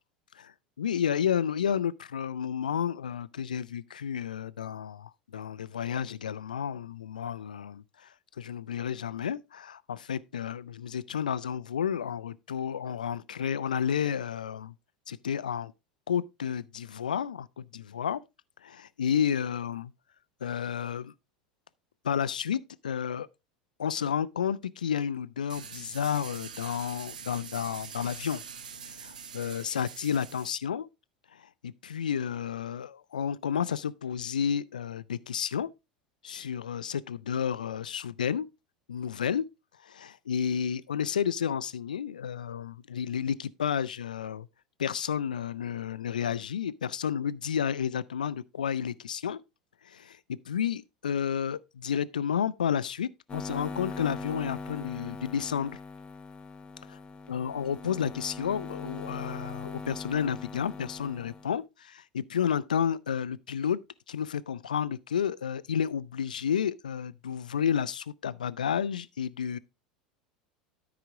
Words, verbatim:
Oui, il y a, il y a un, il y a un autre euh, moment euh, que j'ai vécu euh, dans, dans les voyages également, un moment euh, que je n'oublierai jamais. En fait, euh, nous étions dans un vol en retour, on rentrait, on allait, euh, c'était en Côte d'Ivoire, en Côte d'Ivoire, et euh, euh, par la suite, euh, on se rend compte qu'il y a une odeur bizarre euh, dans, dans, dans, dans l'avion. Euh, ça attire l'attention. Et puis, euh, on commence à se poser euh, des questions sur euh, cette odeur euh, soudaine, nouvelle, et on essaie de se renseigner. Euh, L'équipage, euh, personne euh, ne, ne réagit, personne ne dit exactement de quoi il est question. Et puis, euh, directement par la suite, on se rend compte que l'avion est en train de, de descendre. Euh, on repose la question au, euh, au personnel navigant, personne ne répond. Et puis on entend euh, le pilote qui nous fait comprendre que euh, il est obligé euh, d'ouvrir la soute à bagages et de